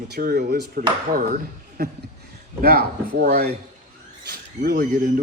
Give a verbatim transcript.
Material is pretty hard. Now, before I really get into